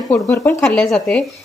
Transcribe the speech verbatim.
पोटभर पण खाल्ल्या जाते.